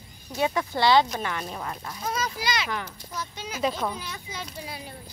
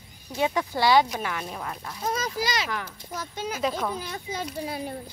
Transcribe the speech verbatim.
ये तो फ्लैट बनाने वाला है। हाँ देखो फ्लैट बनाने वाला